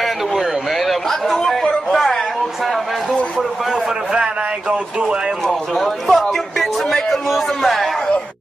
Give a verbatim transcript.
In the world, man. I do it for the vine. One more time, man. Do it for the vine. Do it for the vine. I ain't gonna do it. I ain't gonna do it. Fuck your bitch and make her lose her mind.